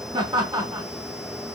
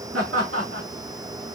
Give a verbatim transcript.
(no speech)